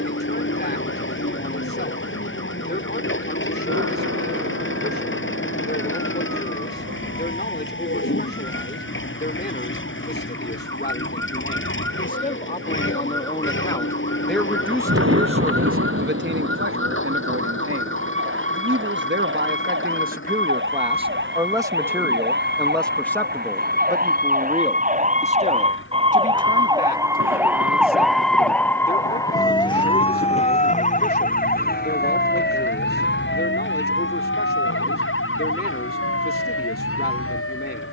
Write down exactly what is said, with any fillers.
return back on itself. Their market comes to show the superior ambition, their wealth luxurious, their knowledge over-specialized, their manners fastidious rather than humane. Instead of operating on their own account, they are reduced to mere servants of attaining pleasure and avoiding pain. The evils thereby affecting the superior class are less material and less perceptible, but equally real. Still, to be turned back to freedom itself, their art becomes a showy display and artificial, their wealth luxurious, their knowledge over-specialized, their manners fastidious rather than humane.